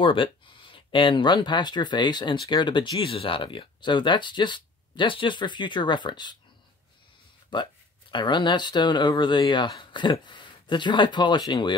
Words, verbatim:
orbit and run past your face and scare the bejesus out of you. So that's just that's just for future reference. But I run that stone over the uh, the dry polishing wheel.